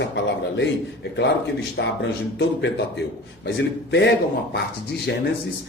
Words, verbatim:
A palavra lei, é claro que ele está abrangindo todo o Pentateuco, mas ele pega uma parte de Gênesis